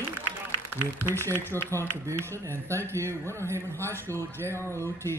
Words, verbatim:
We appreciate your contribution, and thank you, Winter Haven High School J R O T